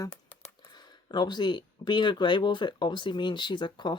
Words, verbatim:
And obviously being a grey wolf, it obviously means she's a cross